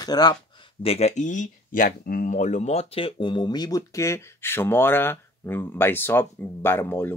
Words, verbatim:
خراب دیگه. ای یک معلومات عمومی بود که شما را به حساب بر معلومات